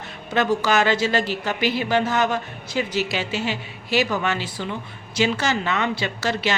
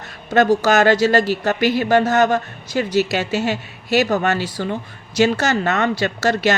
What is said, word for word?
प्रभु कारज लगी कपिहि बंधावा। शिव जी कहते हैं, हे भवानी सुनो, जिनका नाम जपकर ज्ञान